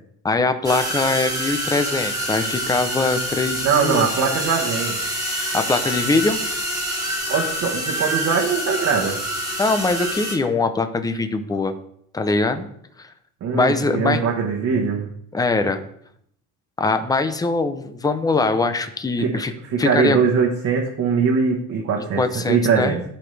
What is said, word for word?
Aí a placa é mil e trezentos, aí ficava três Não, não, a mil. placa já vem. A placa de vídeo? Pode, você pode usar e integrada. Não, mas eu queria uma placa de vídeo boa, tá ligado? Hum, Mas, queria uma mas placa de vídeo. era. Ah, mas eu, vamos lá, eu acho que Fica, fi- ficaria ficaria dois mil e oitocentos com mil e quatrocentos, quatrocentos, né? mil e trezentos.